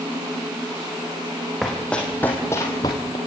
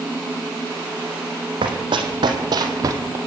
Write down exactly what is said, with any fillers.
(no speech)